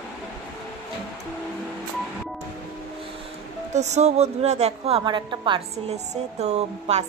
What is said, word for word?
তো সো বন্ধুরা দেখো আমার একটা পার্সেল এসেছে, তো